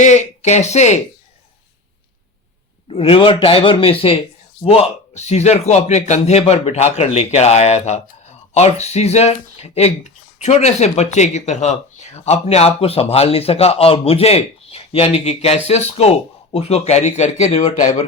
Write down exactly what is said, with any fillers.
कैसे river Tiber में से वो सीजर को अपने कंधे पर बिठाकर लेकर आया था और सीजर एक छोटे से बच्चे की तरह अपने आप को संभाल नहीं सका और मुझे यानी कि कैसियस को उसको कैरी करके रिवर टाइबर